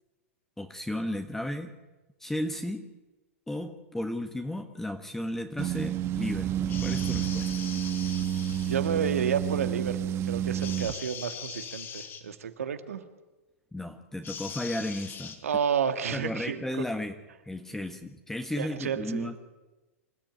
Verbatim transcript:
Opción letra B, Chelsea. O por último, la opción letra C, Liverpool. ¿Cuál es tu respuesta? Yo me iría por el Liverpool. Creo que es el que ha sido más consistente. ¿Estoy correcto? No, te tocó fallar en esta. Oh, La correcta es la B, el Chelsea. Chelsea es el, el que Chelsea. Más,